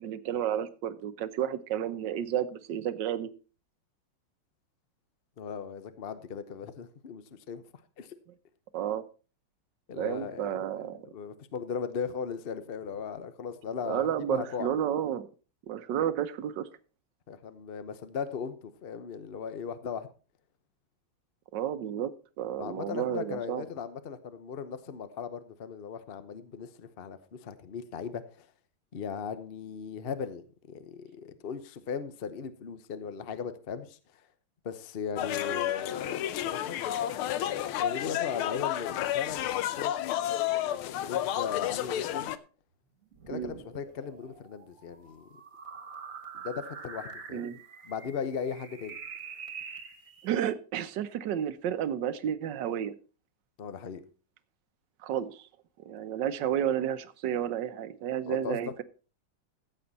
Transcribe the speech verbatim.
بنتكلم على راش برضه، كان في واحد كمان ايزاك، بس ايزاك غالي. اه ايزاك معدي كده كده مش مش هينفع. اه اللي هو فاهم ف يعني مفيش مقدرة مادية خالص يعني، فاهم؟ اللي هو لا خلاص، لا لا اه لا هتجيب هتقع. برشلونة اه برشلونة ما فيهاش فلوس اصلا. احنا ما ما صدقت وقمتوا، فاهم يعني؟ اللي هو ايه، واحدة واحدة. اه بالظبط، عامة فالموضوع احنا هيبقى صعب. كيونايتد عامة احنا بنمر بنفس المرحلة برضو، فاهم؟ اللي هو احنا عمالين بنصرف على فلوس على كمية لعيبة يعني هبل، يعني تقولش فاهم سارقين الفلوس يعني ولا حاجة، ما تفهمش. بس يعني يعني بنصرف على اللعيبة اللي اللي فعلا مش محتاج. ولسه كده كده مش محتاج اتكلم برونو فرنانديز يعني، ده ده في حتة لوحده، فاهم؟ مم. بعديه بقى يجي اي حد تاني. بس هي الفكرة إن الفرقة مبقاش ليها هوية اه ده حقيقي. خالص، يعني ملهاش هوية ولا ليها شخصية ولا أي حاجة، هي هو زي انت زي أي قصدك فرقة.